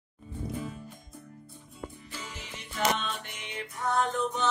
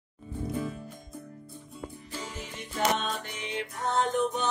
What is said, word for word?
ভালোবাসা